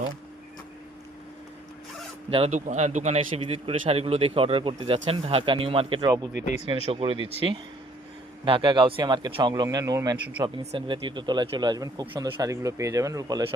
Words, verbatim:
যারা দোকানে এসে ভিজিট করে শাড়িগুলো দেখে অর্ডার করতে যাচ্ছেন, ঢাকা নিউ মার্কেটের অপোজিটে স্ক্রিনে শো করে দিচ্ছি, ঢাকা গাউসিয়া মার্কেট সংলগ্ন নূর ম্যানশন শপিং সেন্টারে তৃতীয় তলায় চলে আসবেন, খুব সুন্দর শাড়িগুলো পেয়ে যাবেন। রূপালী